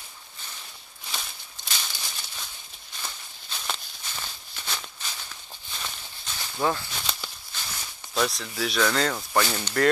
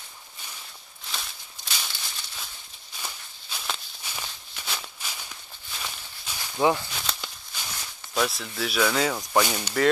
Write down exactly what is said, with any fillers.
Bon, je pense que c'est le déjeuner, on se pogne une bière.